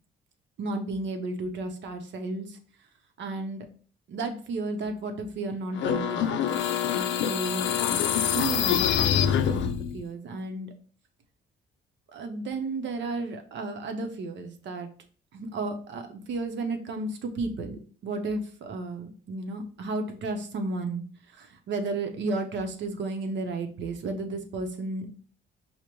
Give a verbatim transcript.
not being able to trust ourselves, and that fear that what if we are not doing enough, that uh, the fears. And uh, then there are uh, other fears that uh, uh, fears when it comes to people. What if uh, you know how to trust someone, whether your trust is going in the right place, whether this person